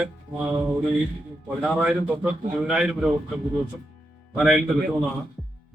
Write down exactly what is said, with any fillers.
ഒരു പതിനാറായിരം തൊട്ട് പതിനായിരം രൂപ ഒരു ദിവസം പനയിൽ നിന്ന് കിട്ടുമെന്നാണ്